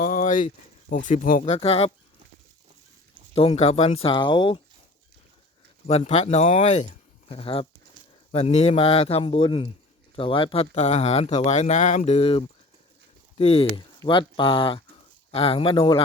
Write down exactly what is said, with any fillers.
ร้อยหกสิบหกนะครับตรงกับวันเสาร์วันพระน้อยนะครับวันนี้มาทำบุญถวายภัตตาหารถวายน้ำดื่มที่วัดป่าอ่างมโนรา